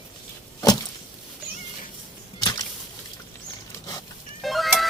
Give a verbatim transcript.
(no speech)